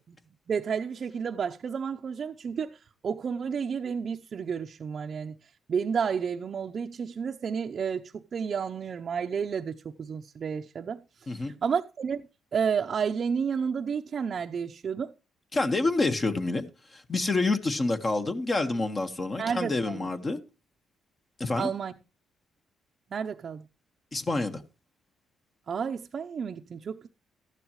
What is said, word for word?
Detaylı bir şekilde başka zaman konuşalım. Çünkü o konuyla ilgili benim bir sürü görüşüm var yani. Benim de ayrı evim olduğu için şimdi seni e, çok da iyi anlıyorum. Aileyle de çok uzun süre yaşadım. Hı hı. Ama senin e, ailenin yanında değilken nerede yaşıyordun? Kendi evimde yaşıyordum yine. Bir süre yurt dışında kaldım. Geldim ondan sonra. Kendi Nerede evim kaldın? vardı. Efendim? Almanya. Nerede kaldın? İspanya'da. Aa, İspanya'ya mı gittin? Çok